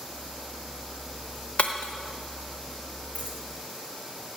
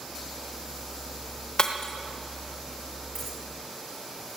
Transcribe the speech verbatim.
(no speech)